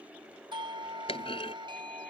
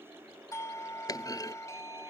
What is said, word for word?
(no speech)